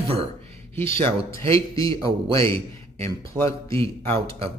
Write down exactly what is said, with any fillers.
He shall take thee away and pluck thee out of